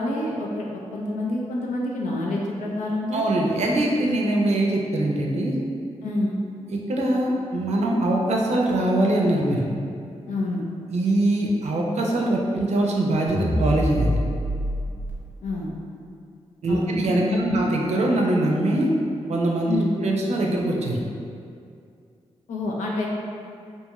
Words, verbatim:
కానీ ఒక కొంతమందికి, కొంతమందికి నాలెడ్జ్ ప్రకారంగా అవునండి. అదే ఇప్పుడు నేనేమో ఏం చెప్తానంటే అండి, హ్మ్. ఇక్కడ మనం అవకాశాలు రావాలి అన్నారు మీరు. అవును. ఈ అవకాశాలు రప్పించవలసిన బాధ్యత కాలేజీదండి. ఆ! ఎందుకంటే అవును. ఎనకాల నా దగ్గర నన్ను నమ్మి వంద మంది హ్మ్. స్టూడెంట్స్ నా దగ్గరకొచ్చారు. ఓహో! అంటే